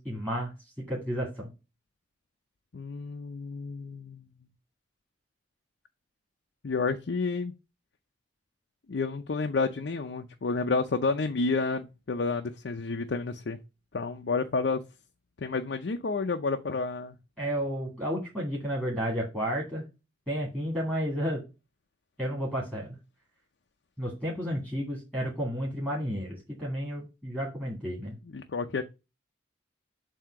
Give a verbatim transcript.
e má cicatrização. Hum... Pior que eu não tô lembrado de nenhum. Tipo, eu lembrava só da anemia pela deficiência de vitamina C. Então, bora para as... Tem mais uma dica ou já bora para... É, o... a última dica, na verdade, é a quarta. Tem a quinta, mas uh, eu não vou passar ela. Nos tempos antigos, era comum entre marinheiros, que também eu já comentei, né? E qual que é?